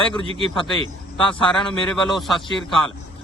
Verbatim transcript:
ਵਾਹਿਗੁਰੂ ਜੀ ਕੀ ਫਤਿਹ। ਤਾਂ ਸਾਰਿਆਂ ਨੂੰ ਮੇਰੇ ਵੱਲੋਂ ਸਤਿ ਸ਼੍ਰੀ ਅਕਾਲ।